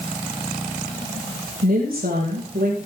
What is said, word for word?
Nilsson, blink